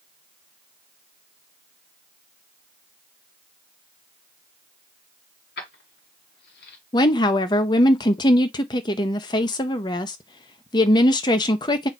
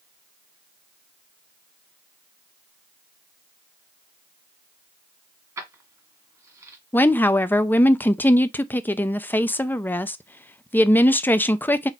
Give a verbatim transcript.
When, however, women continued to picket in the face of arrest, the administration quick,